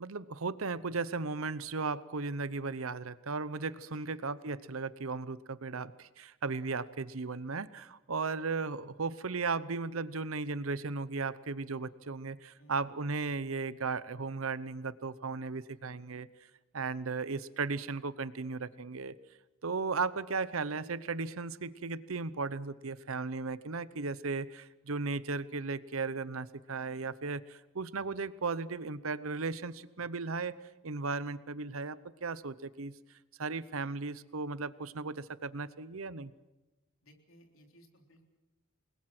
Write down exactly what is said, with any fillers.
मतलब होते हैं कुछ ऐसे मोमेंट्स जो आपको ज़िंदगी भर याद रहते हैं और मुझे सुन के काफ़ी अच्छा लगा कि वो अमरूद का पेड़ आप भी अभी भी आपके जीवन में है और होपफुली आप भी मतलब जो नई जनरेशन होगी, आपके भी जो बच्चे होंगे, आप उन्हें ये गा होम गार्डनिंग का तोहफ़ा उन्हें भी सिखाएँगे एंड इस ट्रेडिशन को कंटिन्यू रखेंगे। तो आपका क्या ख़्याल है ऐसे ट्रेडिशंस की की कितनी इम्पोर्टेंस होती है फैमिली में कि ना कि जैसे जो नेचर के लिए केयर करना सिखाए या फिर कुछ ना कुछ एक पॉजिटिव इम्पैक्ट रिलेशनशिप में भी लाए, एनवायरनमेंट में भी लाए। आपका क्या सोच है कि इस सारी फैमिलीज़ को मतलब कुछ ना कुछ ऐसा करना चाहिए या नहीं? देखिए, ये चीज़ तो बिल्कुल